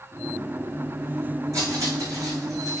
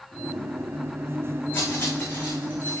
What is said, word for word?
(no speech)